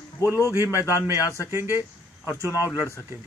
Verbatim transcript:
वो लोग ही मैदान में आ सकेंगे और चुनाव लड़ सकेंगे।